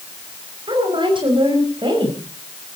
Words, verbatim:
I don't mind to learn faith.